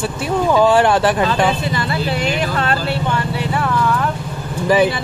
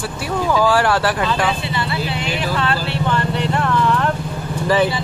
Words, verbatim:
सकती हूँ और आधा घंटा। हार नहीं मान रहे ना आप। नहीं